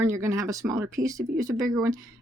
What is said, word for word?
and you're going to have a smaller piece. If you use a bigger one,